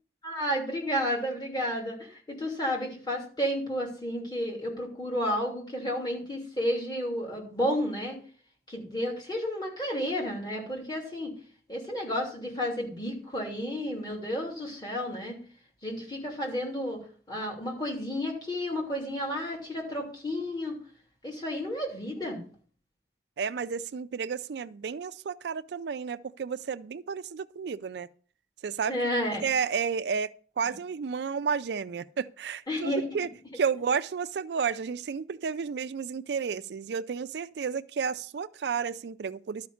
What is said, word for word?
Ai, obrigada, obrigada. E tu sabe que faz tempo assim que eu procuro algo que realmente seja o- ah, bom, né? Que dê, que seja uma carreira, né? Porque assim, esse negócio de fazer bico aí, meu Deus do céu, né? A gente fica fazendo ah, uma coisinha aqui, uma coisinha lá, tira troquinho. Isso aí não é vida. É, mas esse emprego, assim, é bem a sua cara também, né? Porque você é bem parecida comigo, né? Você sabe que você É. é, é, é quase um irmão, uma gêmea. Tudo que, que eu gosto, você gosta. A gente sempre teve os mesmos interesses. E eu tenho certeza que é a sua cara esse emprego. Por isso